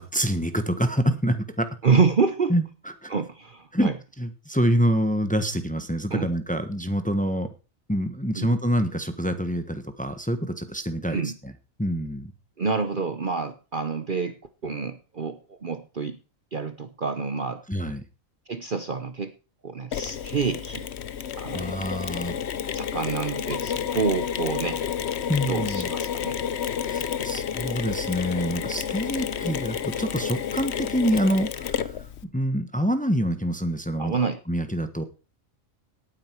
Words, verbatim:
釣りに行くとか、なんか。うん、はい。そういうのを出してきますね。それとかうん。なんか地元の、うん、地うん。元の何か食材取り入れたりとか、そういうことちょっとしてみたいうん。ですね。うん。なるほど。まあ、あの、ベーコンをもっといやるとか、あの、まあ、はい。テキサスは、あの、結構ね、ステーキ、あの、ああ。盛んなんで、そこをこうね、うんどうしまうん。すかね。そうですね。なんかステーキだとちょっと食感的にあの、うん、合わないような気もするんですよね、お好合わない。み焼きだと。